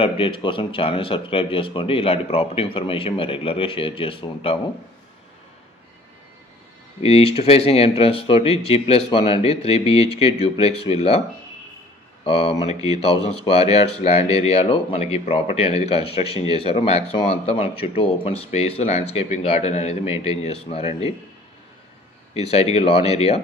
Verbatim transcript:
Updates కోసం channel subscribe చేసుకోండి. ఇలాంటి ప్రాపర్టీ ఇన్ఫర్మేషన్ మేము రెగ్యులర్గా షేర్ చేస్తూ ఉంటాము. ఇది ఈస్ట్ ఫేసింగ్ ఎంట్రన్స్ తోటి జీ ప్లస్ వన్ అండి, త్రీ బిహెచ్కే డ్యూప్లెక్స్ విల్లా. మనకి థౌజండ్ స్క్వేర్ యార్డ్స్ ల్యాండ్ ఏరియాలో మనకి ప్రాపర్టీ అనేది కన్స్ట్రక్షన్ చేశారు. మ్యాక్సిమం అంతా మనకు చుట్టూ ఓపెన్ స్పేస్, ల్యాండ్స్కేపింగ్ గార్డెన్ అనేది మెయింటైన్ చేస్తున్నారండి. ఈ సైట్కి లాన్ ఏరియా.